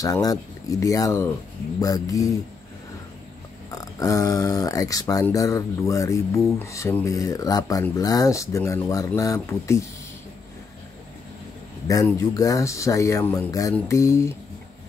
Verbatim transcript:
sangat ideal bagi uh, Expander dua ribu delapan belas dengan warna putih. Dan juga saya mengganti